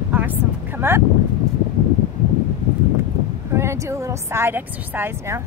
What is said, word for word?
Awesome. Come up. We're gonna do a little side exercise now.